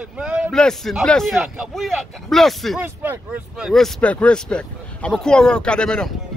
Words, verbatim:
Blessing, blessing. Blessing. Respect, respect. Respect, respect. I'm a co-worker them, you know.